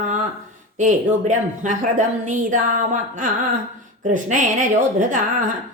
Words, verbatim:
തേരു ബ്രഹ്മഹൃദം നീതാമഗ്നാ കൃഷ്ണേന ചോധൃതാ